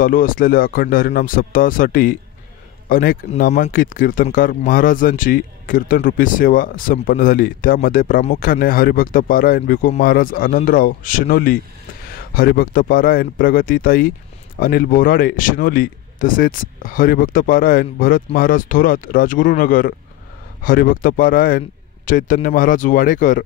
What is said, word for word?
चालू असलेल्या अखंड हरिनाम सप्ताहासाठी अनेक नामांकित कीर्तनकार महाराजांची कीर्तनरूपी सेवा संपन्न झाली। त्यामध्ये प्रामुख्याने हरिभक्त पारायण भिकू महाराज आनंदराव शिनोली, हरिभक्त पारायण प्रगतीताई अनिल बोराडे शिनोली, तसेच हरिभक्त पारायण भरत महाराज थोरात राजगुरुनगर, हरिभक्त पारायण चैतन्य महाराज वाडेकर,